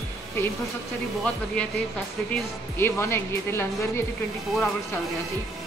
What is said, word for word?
ਤੇ ਇਨਫਰਾਸਟ੍ਰਕਚਰ ਵੀ ਬਹੁਤ ਵਧੀਆ ਤੇ ਫੈਸਿਲਿਟੀਜ਼ ਏ वन ਹੈਗੀ ਹੈ ਤੇ ਲੰਗਰ ਵੀ ਇੱਥੇ ट्वेंटी फोर ਆਵਰਸ ਚੱਲ ਰਿਹਾ ਸੀ।